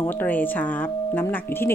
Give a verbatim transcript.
โน้ตเรชาร์ปน้ำหนักอยู่ที่